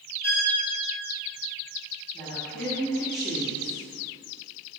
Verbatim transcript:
Now, didn't you choose?